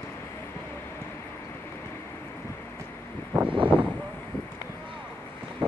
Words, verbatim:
(no speech)